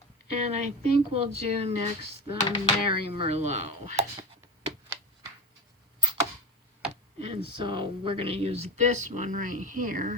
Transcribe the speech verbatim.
And I think we'll do next the Mary Merlot. And so we're going to use this one right here.